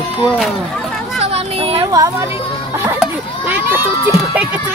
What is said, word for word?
Wah. Sama nih. Wah, mari. Itu cuci, itu